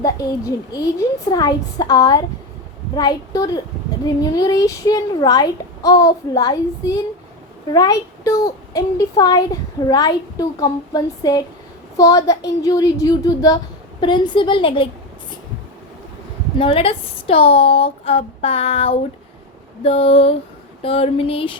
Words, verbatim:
the agent. Agent's rights are right to remuneration, right of license, right to indemnify, right to compensate for the injury due to the principal neglect. Now let us talk about the termination